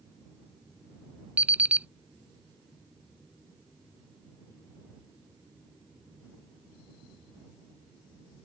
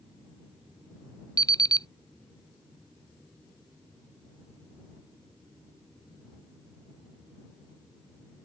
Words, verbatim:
(no speech)